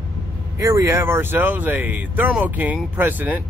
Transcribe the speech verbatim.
Here we have ourselves a Thermo King Precedent